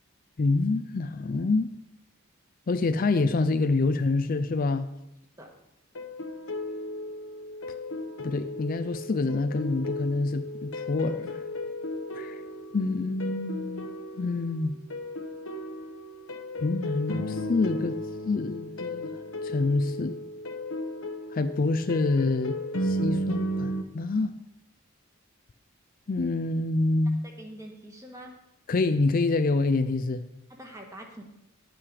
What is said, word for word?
云南，而且它也算是一个旅游城市，是吧？不对，你刚才说四个字，那根本不可能是普洱。嗯嗯，云南四个字的城市，还不是西双版纳。嗯，再给你点提示吗？可以，你可以再给我一点提示。它的海拔挺